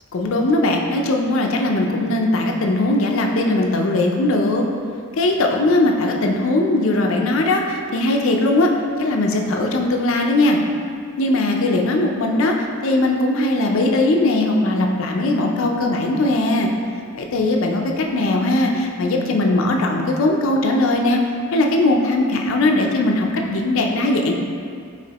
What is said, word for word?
Cũng đúng đó bạn, nói chung á là chắc là mình cũng nên tạo cái tình huống giả lập đi rồi mình tự luyện cũng được. Cái ý tưởng á mà tạo cái tình huống vừa rồi bạn nói đó thì hay thiệt luôn á, chắc là mình sẽ thử trong tương lai đó nha. Nhưng mà khi luyện nói một mình đó thì mình cũng hay là bí ý nè, hoặc là lặp lại mấy cái mẫu câu cơ bản thôi à. Vậy thì bạn có cái cách nào ha mà giúp cho mình mở rộng cái vốn câu trả lời nè, hay là cái nguồn tham khảo đó để cho mình học cách diễn đạt đa dạng?